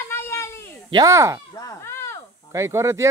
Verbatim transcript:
Ya. Kayak korot ya.